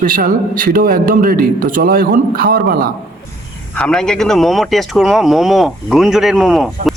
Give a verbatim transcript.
Special সেটাও একদম ready. তো চলো এখন খাওয়ার পালা। আমরা কিন্তু মোমো টেস্ট করবো, মোমো গুঞ্জুরের মোমো।